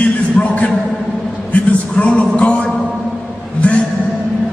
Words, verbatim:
seal is broken in the scroll of God, then